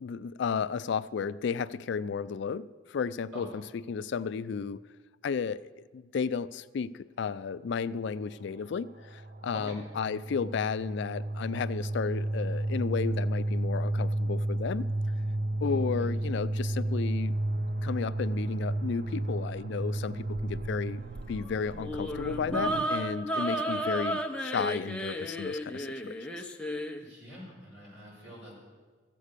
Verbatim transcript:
th uh, a software, they have to carry more of the load. For example, if I'm Oh. speaking to somebody who I uh, they don't speak, uh, my language natively, um, Okay. I feel bad in that I'm having to start, uh, in a way that might be more uncomfortable for them, or, you know, just simply coming up and meeting up new people. I know some people can get very be very uncomfortable by that, and it makes me very shy and nervous in those kinda situations. Yeah, and I I feel that